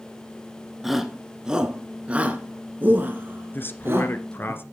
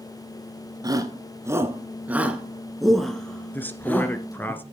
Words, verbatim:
This poetic process.